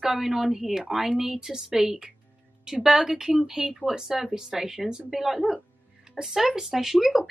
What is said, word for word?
going on here? I need to speak to Burger King people at service stations and be like, look, a service station, you've got